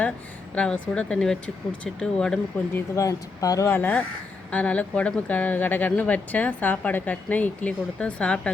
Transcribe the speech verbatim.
ரவை சுட தண்ணி வச்சு குடிச்சிட்டு உடம்பு கொஞ்சம் இதுவாக இருந்துச்சு, பரவாயில்ல. அதனால் உடம்பு க கடகடன்னு வச்சேன். சாப்பாடு கட்டினேன், இட்லி கொடுத்தேன், சாப்பிட்டாங்க.